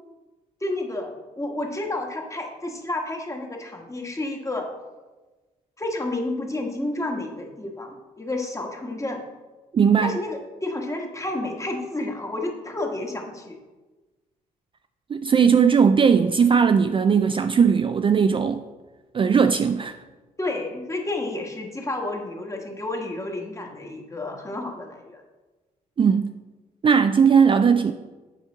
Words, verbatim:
就那个我我知道他拍在希腊拍摄的那个场地是一个非常名不见经传的一个地方，一个小城镇。明白。但是那个地方实在是太美太自然了，我就特别想去。所以就是这种电影激发了你的那个想去旅游的那种呃热情。对，所以电影也是激发我旅游热情，给我旅游灵感的一个很好的来源。嗯，那今天聊的挺